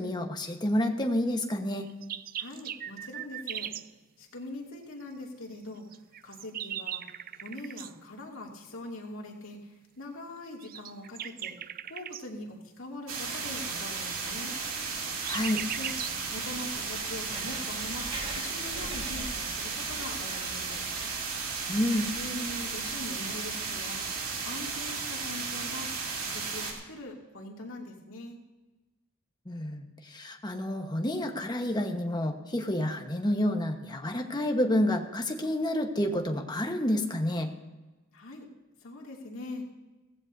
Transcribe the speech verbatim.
みを教えてもらってもいいですかね？はい、もちろんです。仕組みについてなんですけれど、化石は骨や殻が地層に埋もれて長い時間をかけて鉱物に置き換わることで生まれますね。はい。そして元の形を保ったまま形のように変化することが多いんです。うん。地球に石を入れるときは安定した環境が石を作るポイントなんですね。うん。あの、骨や殻以外にも、皮膚や羽のような柔らかい部分が化石になるっていうこともあるんですかね？はい、そうですね。